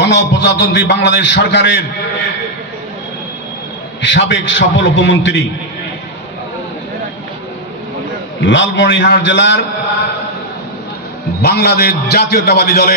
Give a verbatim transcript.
গণপ্রজাতন্ত্রী বাংলাদেশ সরকারের সাবেক সফল উপমন্ত্রী, লালমনিরহাট জেলার বাংলাদেশ জাতীয়তাবাদী দলের